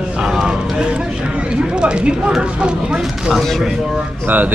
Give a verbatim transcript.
Um, Austrian. Uh,